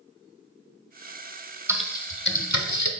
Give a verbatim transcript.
(no speech)